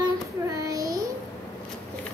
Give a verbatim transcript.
Right.